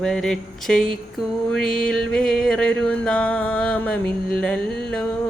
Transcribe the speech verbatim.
രക്ഷയ്ക്കുഴിയിൽ വേറൊരു നാമമില്ലല്ലോ.